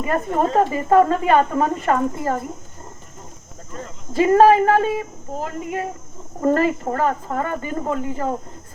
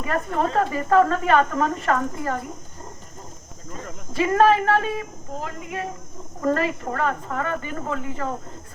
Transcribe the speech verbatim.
ਗਿਆ ਸੀ ਉਹ ਤਾਂ ਦੇਤਾ, ਉਹਨਾਂ ਦੀ ਆਤਮਾ ਨੂੰ ਸ਼ਾਂਤੀ ਆ ਗਈ। ਜਿੰਨਾ ਇਹਨਾਂ ਲਈ ਬੋਲ ਲਈਏ ਉਨਾ ਹੀ ਥੋੜਾ, ਸਾਰਾ ਦਿਨ ਬੋਲੀ ਜਾਓ।